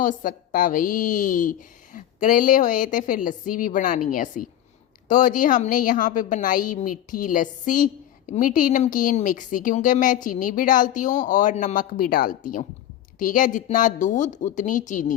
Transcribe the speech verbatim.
हो सकता भाई, करेले हुए तो फिर लस्सी भी बनानी है सी। तो जी हमने यहाँ पे बनाई मीठी लस्सी, मीठी नमकीन मिक्सी, क्योंकि मैं चीनी भी डालती हूँ और नमक भी डालती हूँ। ठीक है, जितना दूध उतनी चीनी।